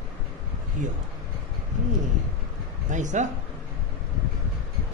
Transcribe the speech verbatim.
here. Hmm. Nice, huh?